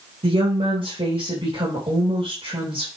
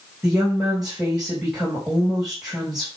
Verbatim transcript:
The young man's face had become almost transfigured.